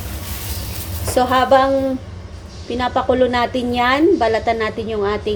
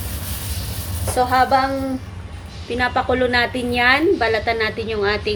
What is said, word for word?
So habang pinapakulo natin yan, balatan natin yung ating